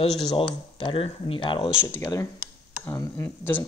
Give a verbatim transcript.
It does dissolve better when you add all this shit together. Um, and it doesn't